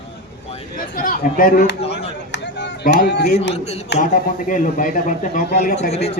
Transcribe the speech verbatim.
Umpire ball green start up ముందుకే బయట పడితే నో బాల్ గా ప్రకటించారు.